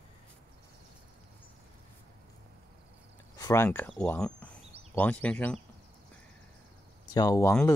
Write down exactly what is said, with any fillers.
Frank 王王先生，叫王乐。